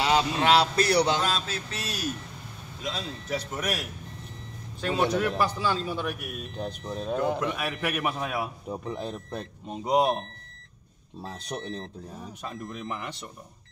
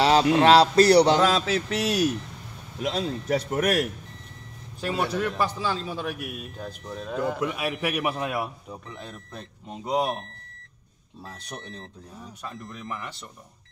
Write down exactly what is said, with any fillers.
Ah, rapi yo, Bang. Rapi pi. Delok jasbore. Sing modele pas tenan iki motor iki. Jasbore. Double airbag ya Mas ya. Double airbag. Monggo. Masuk ini mobilnya. Sak dhuwure masuk to.